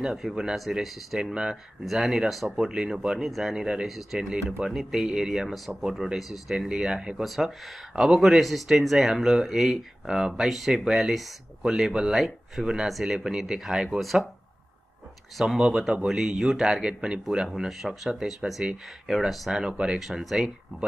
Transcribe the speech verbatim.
हैन Fibonacci रेसिस्टेन्टमा जहाँनिर support लिनुपर्ने जहाँनिर रेसिस्टेन्ट लिनुपर्ने त्यही एरियामा सपोर्ट र रेसिस्टेन्ट लिइराखेको छ। अबको रेसिस्टेन्ट चाहिँ हाम्रो यही बाइस सय बयालीस को लेभललाई फिबोनाचीले पनि देखाएको छ। सम्भवतः भोलि यो टार्गेट पनि पूरा हुन सक्छ, त्यसपछि एउटा सानो करेक्सन चाहिँ